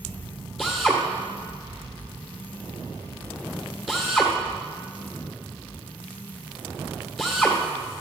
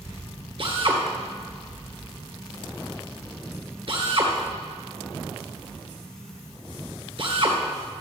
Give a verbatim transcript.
(no speech)